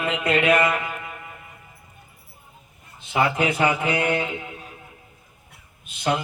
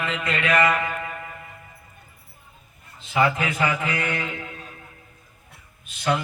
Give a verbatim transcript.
ને તેડ્યા સાથે સાથે